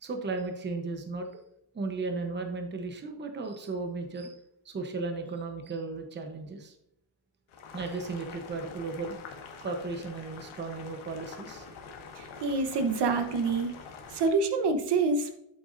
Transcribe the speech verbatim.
So climate change is not only an environmental issue but also a major social and economical challenges. Addressing it required global cooperation and strong eco policies. Yes, exactly. Solution exists,